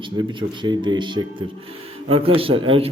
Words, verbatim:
içinde birçok şey değişecektir. Arkadaşlar Ercüment